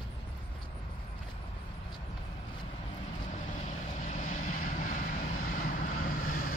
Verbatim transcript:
(no speech)